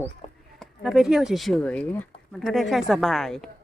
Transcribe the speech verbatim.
เราไปเที่ยวเฉยๆมันก็ได้แค่สบาย